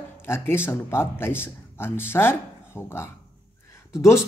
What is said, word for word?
Case अनुपात तेईस answer होगा। तो दोस्तों